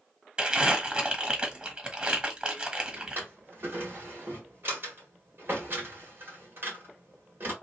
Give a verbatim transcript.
(no speech)